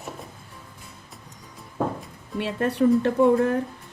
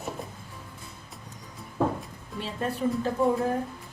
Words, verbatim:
मी आता सुंठ पावडर